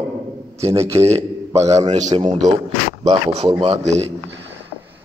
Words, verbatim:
tiene que pagarlo en este mundo bajo forma de